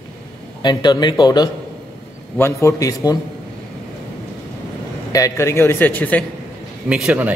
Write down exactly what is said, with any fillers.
And turmeric powder one fourth tea spoon add करेंगे और इसे अच्छे से मिक्सचर बनाएंगे।